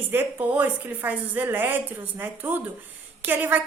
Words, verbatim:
depois que ele faz os elétrons, né, tudo, que ele vai